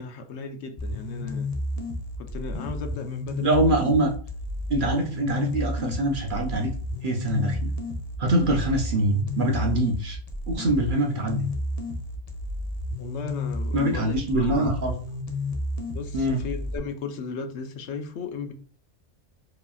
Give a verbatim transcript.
قليل جدا يعني انا كنت عاوز ابدا من بدري. لا هما هما انت عارف انت عارف ايه اكتر سنه مش هتعدي عليك؟ هي السنه الاخيره. هتفضل خمس سنين ما بتعديش، اقسم بالله ما بتعدي. والله انا ما بتعديش بالمعنى الحرفي. بص في قدامي كورس دلوقتي لسه شايفه